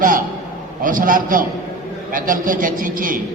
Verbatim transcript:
అవసరార్థం పెద్దలతో చర్చించి